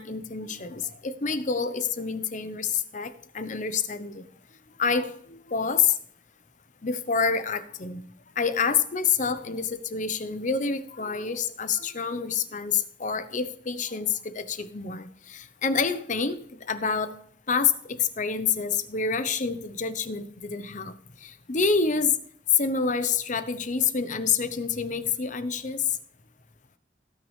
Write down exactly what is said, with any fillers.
intentions. If my goal is to maintain respect and understanding, I pause before reacting. I ask myself if the situation really requires a strong response or if patience could achieve more. And I think about past experiences where rushing to judgment didn't help. Do you use similar strategies when uncertainty makes you anxious?